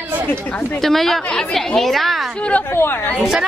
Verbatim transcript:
Tumaya. Mira.